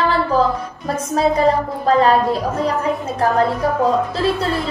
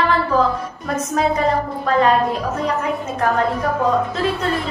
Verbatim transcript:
Kailangan po, mag-smile ka lang po palagi o kaya kahit nagkamali ka po, tuloy-tuloy